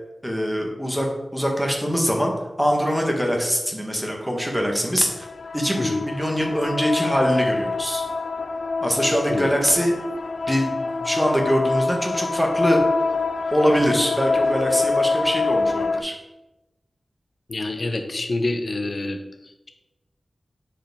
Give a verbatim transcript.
e, uzak uzaklaştığımız zaman Andromeda galaksisini, mesela komşu galaksimiz, iki buçuk milyon yıl önceki halini görüyoruz. Aslında şu andaki galaksi bir, şu anda gördüğümüzden çok çok farklı olabilir. Belki o galaksiye başka bir şey de olmuş olabilir. Yani evet, şimdi e,